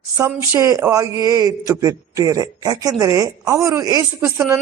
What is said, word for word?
ಸಂಶಯವಾಗಿಯೇ ಇತ್ತು ಪ್ರಿಯರೇ. ಯಾಕೆಂದರೆ ಅವರು ಯೇಸು ಕ್ರಿಸ್ತನನ್ನು